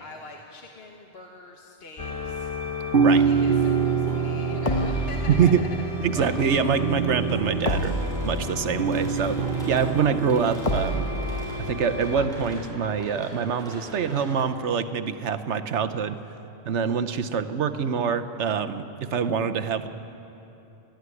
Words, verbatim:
I like chicken, burgers, steaks. Right. Exactly. Yeah, my, my grandpa and my dad are much the same way. So yeah, when I grew up, um, I think at, at one point my uh, my mom was a stay-at-home mom for like maybe half my childhood, and then once she started working more, um, if I wanted to have